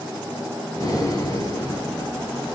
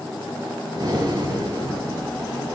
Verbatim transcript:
(no speech)